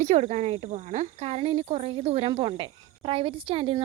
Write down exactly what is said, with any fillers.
കൊടുക്കാനായിട്ട് പോവാണ്. കാരണം ഇനി കുറേ ദൂരം പോകണ്ടേ. പ്രൈവറ്റ് സ്റ്റാൻഡിൽ നിന്ന്